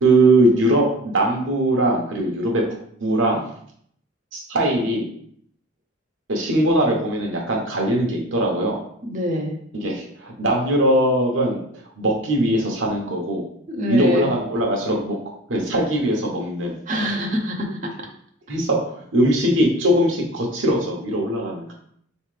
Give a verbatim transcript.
그 유럽 남부랑 그리고 유럽의 북부랑 스타일이 그 식문화를 보면은 약간 갈리는 게 있더라고요. 이게 남유럽은 먹기 위해서 사는 거고 위로 네. 올라가면 올라갈수록 먹, 그 살기 위해서 먹는. 그래서 음식이 조금씩 거칠어져 위로 올라가면.